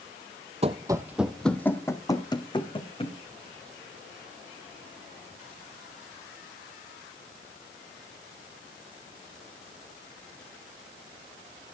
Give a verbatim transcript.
(no speech)